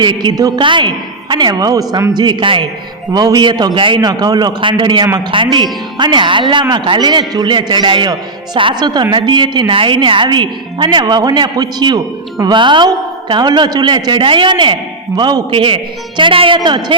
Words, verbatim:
એ કીધું કાંઈ અને વહુ સમજી કાંઈ. વહુએ તો ગાયનો કવલો ખાંડણિયામાં ખાંડી અને હાલનામાં ઘાલીને ચૂલે ચડાયો. સાસુ તો નદીએથી નાહીને આવી અને વહુને પૂછ્યું, વહુ કવલો ચૂલે ચડાયો ને? વહુ કહે, ચડાયો તો છે